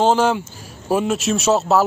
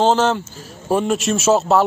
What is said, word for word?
Uni uni yumshoq